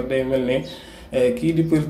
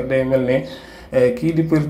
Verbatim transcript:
day mel ne kii di